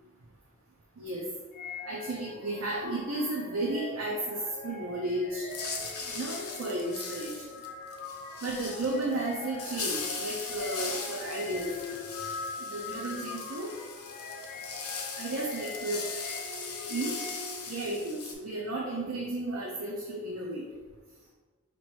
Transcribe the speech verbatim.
Yes, actually, we have it is a very accessible knowledge, you know, for inspiration. But the global has a change, like uh, for ideas. The global change to ideas like uh, in A I tools. We are not encouraging ourselves to innovate.